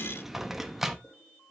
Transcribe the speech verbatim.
(no speech)